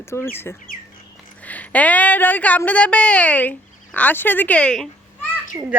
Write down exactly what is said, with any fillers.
তুলছে। এ রোই কামড়ে দেবে, আসো এদিকে।